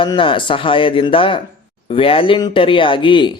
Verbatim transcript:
ತನ್ನ ಸಹಾಯದಿಂದ ವ್ಯಾಲಂಟರಿಯಾಗಿ